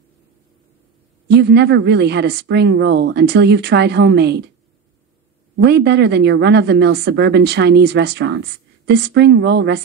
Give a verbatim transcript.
You've never really had a spring roll until you've tried homemade. Way better than your run-of-the-mill suburban Chinese restaurants, this spring roll recipe